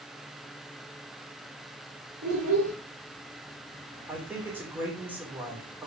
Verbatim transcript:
I think it's a greatness of life.